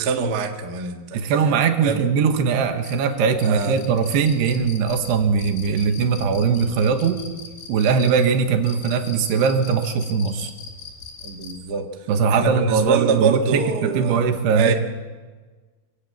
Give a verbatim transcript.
اتخانقوا معاك كمان انت. اتخانقوا معاك جامد. ويكملوا خناقه الخناقه بتاعتهم، هتلاقي اه. الطرفين جايين اصلا بي... بي... الاتنين متعورين بيتخيطوا، والاهلي بقى جايين يكملوا الخناقه في الاستقبال وانت محشور في النص. بالظبط. بصراحه احنا بالنسبه الموضوع لنا بيبقى برضو. مضحك، انت بتبقى واقف. اي